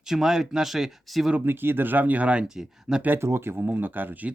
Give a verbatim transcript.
Чи мають наші всі виробники державні гарантії на п'ять років, умовно кажучи.